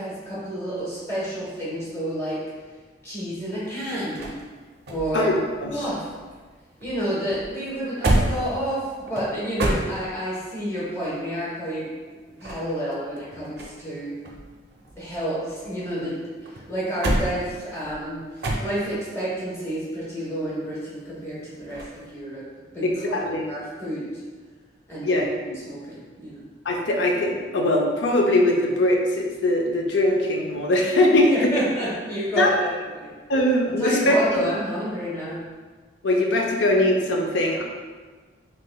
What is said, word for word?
has a couple of little special things though, like cheese in a can, or oh, what, you know, that we wouldn't have thought of, but you know, I, I see your point, we are quite parallel when it comes to health, you know, the, like our death, um, life expectancy is pretty low in Britain compared to the rest of Europe, because exactly. of our food and yeah. smoking. I, th- I think, oh, well, probably with the Brits, it's the, the drinking more than anything. You've got that. Um, I'm hungry now. Well, you better go and eat something.